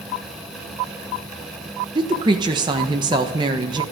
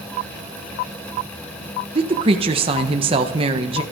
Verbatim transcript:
Did the creature sign himself Mary Jane?